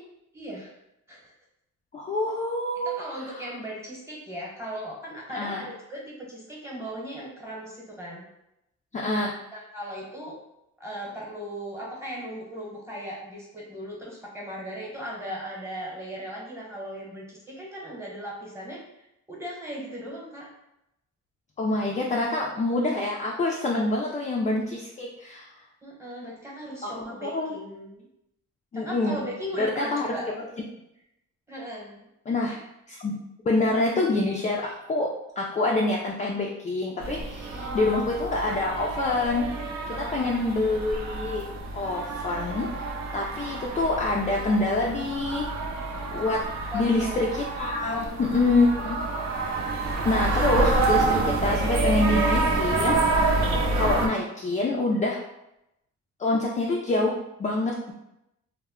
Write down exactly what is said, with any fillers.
Iya. Oh. Itu kalau untuk yang burnt cheesecake ya, kalau kan kadang Heeh. ada juga tipe cheesecake yang bawahnya yang crumbs itu kan. Heeh. Nah, kalau itu, eee, perlu apa, kayak numbuk-numbuk kayak biskuit dulu terus pakai margarin itu agak ada layer-nya lagi. Nah, kalau yang burnt cheesecake kan karena nggak ada lapisannya, udah kayak gitu doang, Kak. Oh my God, ternyata mudah ya. Aku seneng banget tuh yang burnt cheesecake. Heeh, berarti Kakak harus coba Oh. baking. Kakak kalau Mhm, baking udah berarti pernah aku harus coba? ikutin Heeh. Nah, sebenarnya tuh gini Share, aku aku ada niatan pengen baking, tapi di rumahku itu nggak ada oven. Kita pengen beli oven, tapi itu tuh ada kendala di watt di listrik kit mhm. Nah, terus listrik kita sebenarnya pengen dinaikin, kalau naikin udah loncatnya itu jauh banget.